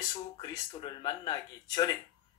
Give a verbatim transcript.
예수 그리스도를 만나기 전에